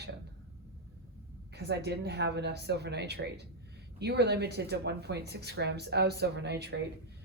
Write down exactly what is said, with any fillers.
because I didn't have enough silver nitrate. You were limited to one point six grams of silver nitrate